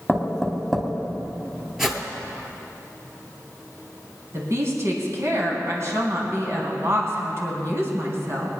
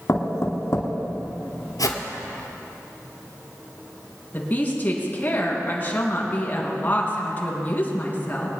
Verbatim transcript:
The beast takes care I shall not be at a loss how to amuse myself.